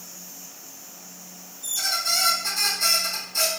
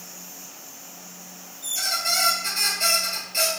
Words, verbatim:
(no speech)